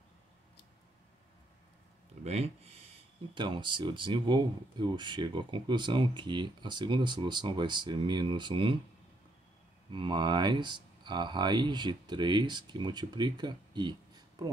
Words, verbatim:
Tudo bem? Então, se eu desenvolvo, eu chego à conclusão que a segunda solução vai ser menos um mais a raiz de três que multiplica i.